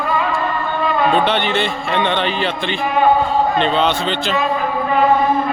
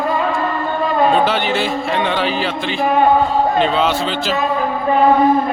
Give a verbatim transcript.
ਬੁੱਢਾ ਜੀ ਦੇ N R I ਯਾਤਰੀ ਨਿਵਾਸ ਵਿੱਚ।